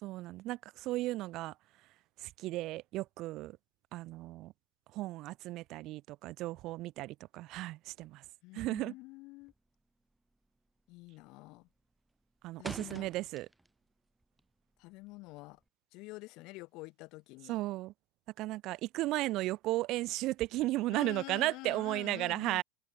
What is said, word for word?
そうなんです。なんかそういうのが好きで、よく、あの、本集めたりとか、情報を見たりとか、はい、してます。うーん、いいなあ。あの、おすすめ食べ物、です。食べ物は重要ですよね、旅行行った時に。そう。だからなんか、行く前の予行演習的にもうんうなるのかなって思いながら、んうんうんうん。はい。